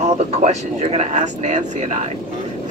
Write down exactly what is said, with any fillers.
all the questions you're going to ask Nancy and I.